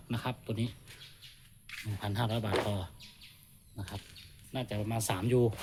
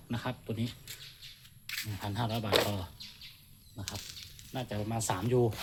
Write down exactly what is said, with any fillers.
นะครับตัวนี้ หนึ่งพันห้าร้อย บาทพอนะครับน่าจะประมาณสามยู